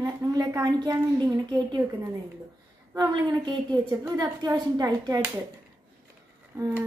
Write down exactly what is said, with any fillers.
നിങ്ങളെ കാണിക്കാൻ വേണ്ടി ഇങ്ങനെ കയറ്റി വെക്കുന്നതേ ഉള്ളൂ. അപ്പോൾ നമ്മളിങ്ങനെ കയറ്റി വെച്ചപ്പോൾ ഇത് അത്യാവശ്യം ടൈറ്റായിട്ട്